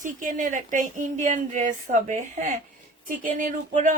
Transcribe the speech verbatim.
চিকেনের একটা Indian dress হবে, হ্যাঁ চিকেনের উপরে